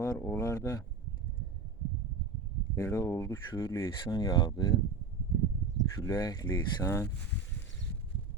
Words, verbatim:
var. Onlarda elə oldu ki, leysan yağdı. Külək, leysan.